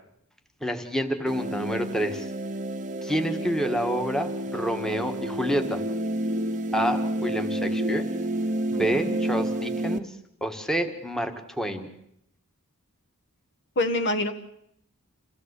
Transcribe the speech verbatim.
La siguiente pregunta, número tres. ¿Quién escribió la obra Romeo y Julieta? A. William Shakespeare, B. Charles Dickens o C. Mark Twain. Pues me imagino